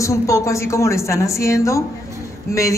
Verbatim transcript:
Un poco así como lo están haciendo, medir